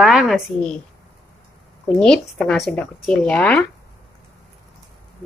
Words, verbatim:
Ngasih kunyit setengah sendok kecil ya.